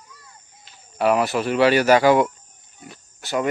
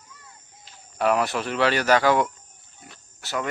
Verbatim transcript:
আর আমার শ্বশুর বাড়িও দেখাবো সবে